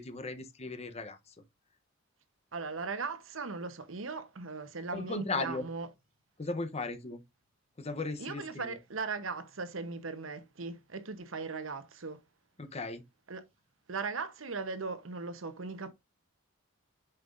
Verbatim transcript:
ti vorrei descrivere il ragazzo? Allora, la ragazza, non lo so, io eh, se la È il contrario. ambientiamo... Cosa vuoi fare tu? Cosa vorresti Io voglio fare descrivere? la ragazza, se mi permetti, e tu ti fai il ragazzo. Ok. La, la ragazza io la vedo, non lo so, con i capelli